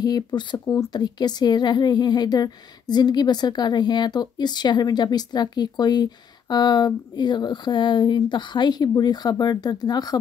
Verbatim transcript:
ही पुरसकून तरीके से रह रहे हैं, इधर ज़िंदगी बसर कर रहे हैं। तो इस शहर में जब इस तरह की कोई इंतहाई ही बुरी खबर, दर्दनाक खबर